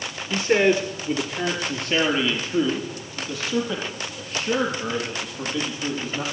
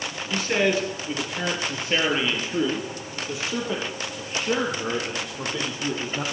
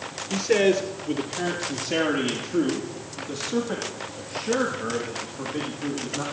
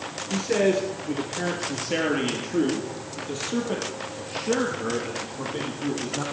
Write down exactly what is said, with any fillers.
He says, with apparent sincerity and truth, the serpent assured her that the forbidden fruit was not